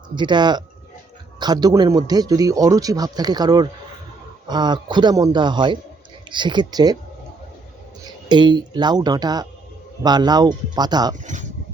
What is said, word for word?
যেটা খাদ্যগুণের মধ্যে যদি অরুচি ভাব থাকে, কারোর ক্ষুধা মন্দা হয়, সেক্ষেত্রে এই লাউ ডাঁটা বা লাউ পাতা